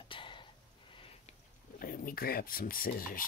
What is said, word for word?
Let me grab some scissors.